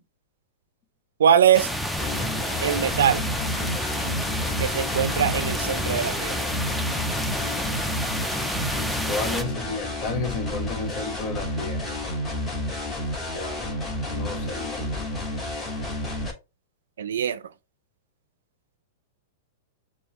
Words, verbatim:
¿Cuál es el metal que se encuentra en el sombrero? ¿Cuál es el metal que se encuentra en el centro de la Tierra? No sé. El hierro.